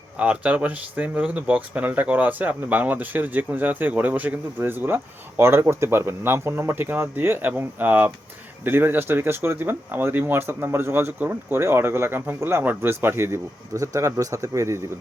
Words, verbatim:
আর চারপাশে সেমভাবে কিন্তু বক্স প্যানেলটা করা আছে। আপনি বাংলাদেশের যে কোনো জায়গা থেকে ঘরে বসে কিন্তু ড্রেসগুলো অর্ডার করতে পারবেন। নাম, ফোন নম্বর, ঠিকানা দিয়ে এবং ডেলিভারি চার্জটা রিকোয়েস্ট করে দিবেন। আমাদের ইমো হোয়াটসঅ্যাপ নাম্বারে যোগাযোগ করবেন, করে অর্ডারগুলো কনফার্ম করলে আমরা ড্রেস পাঠিয়ে দিব। ড্রেসের টাকা ড্রেস হাতে পেয়ে দিয়ে দিবেন।